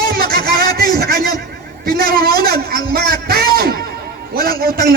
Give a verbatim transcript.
makakarating sa kanyang pinaroonan ang mga taong walang utang na